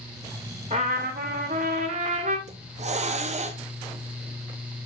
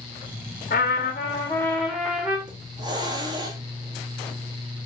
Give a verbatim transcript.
(no speech)